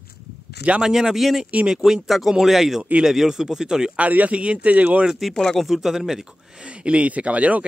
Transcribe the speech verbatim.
Ya mañana viene y me cuenta cómo le ha ido. Y le dio el supositorio. Al día siguiente llegó el tipo a la consulta del médico. Y le dice, caballero,